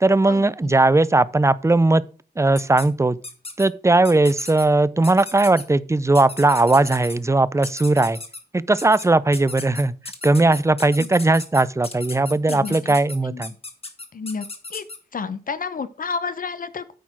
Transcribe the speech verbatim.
तर मग अगदी. ज्यावेळेस आपण आपलं मत अ, सांगतो, तर त्यावेळेस अ, तुम्हाला काय वाटतं, की जो आपला आवाज आहे, जो आपला सूर आहे, हे कसा असला पाहिजे बरं? कमी असला पाहिजे का जास्त असला पाहिजे? ह्याबद्दल आपलं काय मत आहे? नक्कीच. सांगताना मोठा आवाज राहिला तर खूप